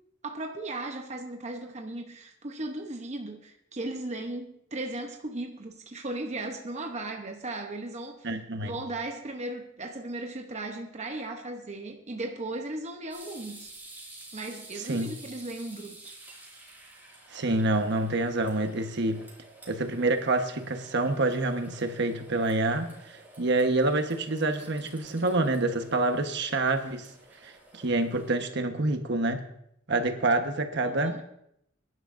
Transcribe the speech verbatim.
A própria I A já faz metade do caminho, porque eu duvido que eles leem trezentos currículos que foram enviados para uma vaga, sabe? Eles vão, É, também. vão dar esse primeiro, essa primeira filtragem para a I A fazer e depois eles vão ler alguns. Mas eu duvido que Sim, eles leiam bruto. sim, não, não tem razão. E- Esse, essa primeira classificação pode realmente ser feita pela I A, e aí ela vai se utilizar justamente o que você falou, né? Dessas palavras-chaves que é importante ter no currículo, né? Adequadas a cada,